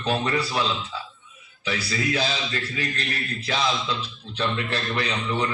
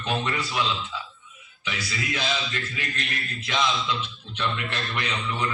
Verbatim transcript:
कांग्रेस वाला था, तो ऐसे ही आया देखने के लिए कि क्या हाल। तब पूछा, हमने कहा कि भाई हम लोगों ने